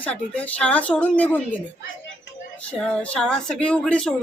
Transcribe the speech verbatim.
साठी ते शाळा सोडून निघून गेले. शाळा सगळी उघडी सोडून